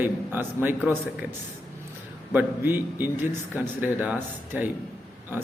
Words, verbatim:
time as microseconds, but we Indians consider it as time